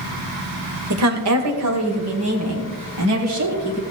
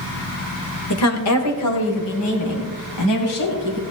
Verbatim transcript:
They come every color you could be naming, and every shape you could